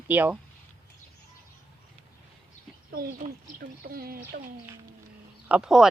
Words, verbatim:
เดียวตุ้งตุ้งตุ้งตุ้งตุ้งข้าวโพด